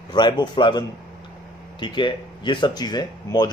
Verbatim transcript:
riboflavin, ठीक है, ये सब चीजें मौजूद